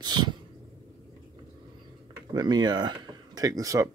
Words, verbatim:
Let me uh, take this up